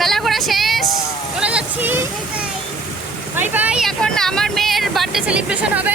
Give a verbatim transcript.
খেলা করা শেষ, চলে যাচ্ছি। Bye bye. এখন আমার মেয়ের বার্থডে সেলিব্রেশন হবে।